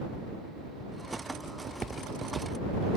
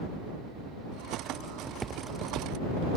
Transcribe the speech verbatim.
(no speech)